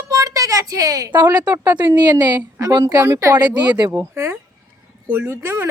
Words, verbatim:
পড়তে গেছে। তাহলে তোরটা তুই নিয়ে নে, বোনকে আমি পরে দিয়ে দেবো। হ্যাঁ হলুদ নেব।